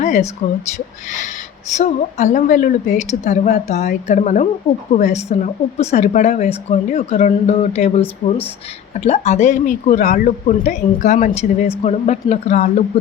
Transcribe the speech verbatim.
వేసుకోవచ్చు. సో, అల్లం వెల్లుల్లి పేస్ట్ తర్వాత ఇక్కడ మనం ఉప్పు వేస్తున్నాం. ఉప్పు సరిపడా వేసుకోండి. ఒక రెండు టేబుల్ స్పూన్స్ అట్లా. అదే మీకు రాళ్ళుప్పు ఉంటే ఇంకా మంచిది వేసుకోవడం. బట్ నాకు రాళ్ళుప్పు